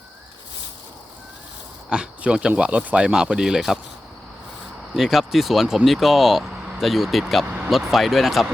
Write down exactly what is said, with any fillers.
อ่ะช่วงจังหวะรถไฟมาพอดีเลยครับนี่ครับที่สวนผมนี่ก็จะอยู่ติดกับรถไฟด้วยนะครับ